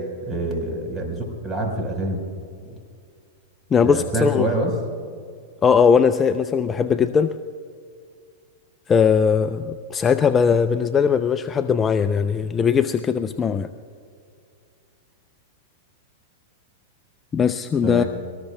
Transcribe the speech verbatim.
يعني ذوقك العام في الاغاني؟ يعني بص اثناء مثلا، السواقه بس؟ اه اه وانا سايق مثلا بحب جدا. آه ساعتها ب... بالنسبه لي ما بيبقاش في حد معين، يعني اللي بيجي في سكتي بسمعه يعني. بس ده تمام.